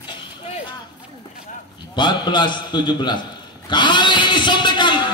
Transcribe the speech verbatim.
empat belas tujuh belas. Kali ini sondekan